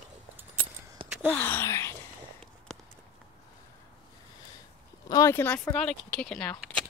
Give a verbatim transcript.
Alright. Oh, I can, I forgot I can kick it now.